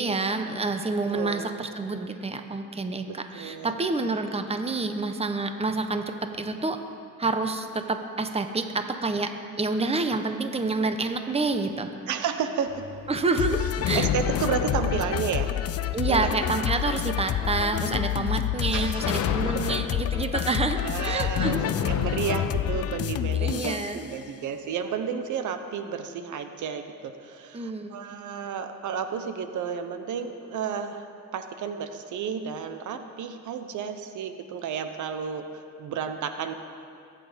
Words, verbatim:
ya, eee, si momen masak Betul. tersebut gitu ya. Oke deh, Kak. Tapi Betul. menurut Kakak nih, masanga masakan cepet itu tuh harus tetap estetik atau kayak, ya udahlah yang penting kenyang dan enak deh gitu? Estetik tuh berarti tampilannya ya? Iya, Iya kayak kan? tampilan tuh harus ditata, harus ada tomatnya, harus ada bumbunya, kayak gitu-gitu kan. Ah, yang meriah gitu, kondimennya Iya. gitu juga sih, yang penting sih rapi, bersih aja gitu. Mmm. Eee, kalau aku sih gitu, yang penting, eee, pastikan bersih dan rapih aja sih gitu, nggak yang terlalu berantakan